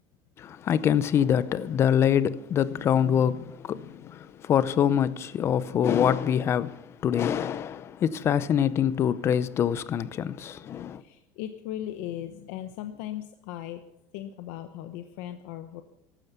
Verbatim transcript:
I can see that they laid the groundwork for so much of what we have today. It's fascinating to trace those connections. It really is, and sometimes I think about how different our wo-